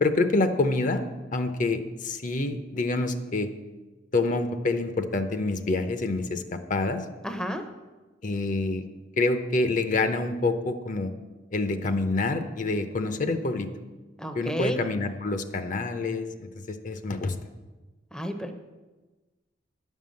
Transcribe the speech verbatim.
Pero creo que la comida, aunque sí, digamos que toma un papel importante en mis viajes, en mis escapadas, Ajá. eh, creo que le gana un poco como el de caminar y de conocer el pueblito, que uno puede Okey. caminar por los canales, entonces eso me gusta. Ay, per